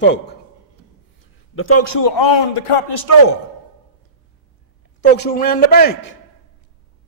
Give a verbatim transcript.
folk. The folks who owned the company store. Folks who ran the bank.